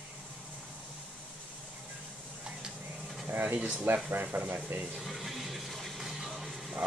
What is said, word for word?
Uh, he just left right in front of my face.